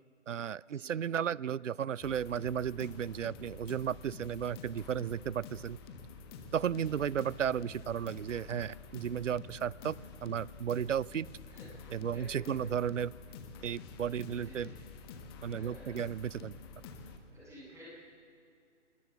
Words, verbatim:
আ instantly না লাগলেও যখন আসলে মাঝে, মাঝে দেখবেন যে আপনি ওজন মাপতেছেন এবং একটা ডিফারেন্স দেখতে পারতেছেন, তখন কিন্তু ভাই ব্যাপারটা আরো বেশি ভালো লাগে যে হ্যাঁ, জিমে যাওয়াটা সার্থক। আমার বডিটাও ফিট এবং যেকোনো ধরনের এই বডি রিলেটেড মানে রোগ থেকে আমি বেঁচে থাকতে পারব।